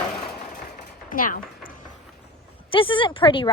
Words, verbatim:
Now, this isn't pretty, right?